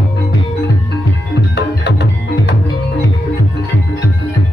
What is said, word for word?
(no speech)